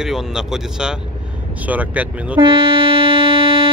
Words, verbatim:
Он находится сорок пять минут.